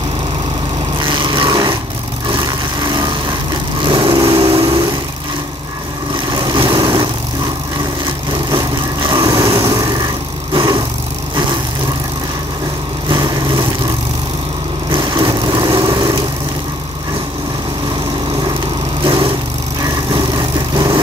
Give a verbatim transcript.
(no speech)